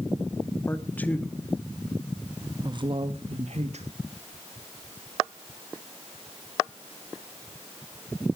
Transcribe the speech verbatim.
Part two of Love and Hatred.